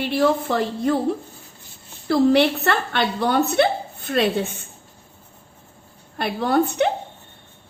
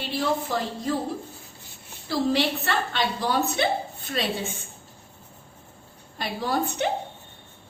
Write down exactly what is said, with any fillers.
video for you to make some advanced phrases. Advanced